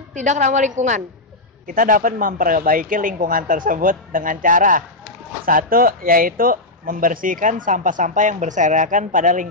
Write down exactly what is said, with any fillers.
tidak ramah lingkungan? Kita dapat memperbaiki lingkungan tersebut dengan cara satu, yaitu membersihkan sampah-sampah yang berserakan pada lingkungan.